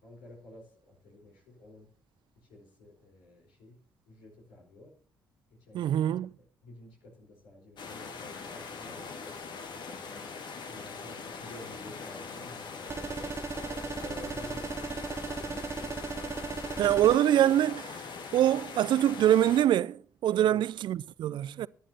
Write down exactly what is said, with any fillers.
Ankara Palas Oteli meşhur. Onun içerisi e, şey ücreti tabi o. Geçen hı hı. birinci katında sadece yani oraları yani o Atatürk döneminde mi? O dönemdeki gibi istiyorlar.